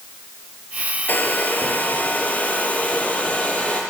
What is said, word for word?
(no speech)